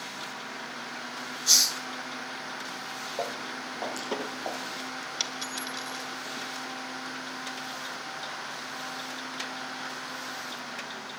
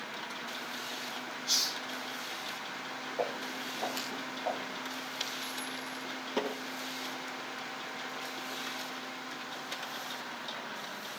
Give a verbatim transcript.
(no speech)